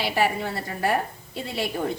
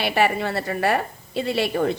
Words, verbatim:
ആയിട്ട് അരിഞ്ഞു വന്നിട്ടുണ്ട്. ഇതിലേക്ക് ഒഴിച്ചു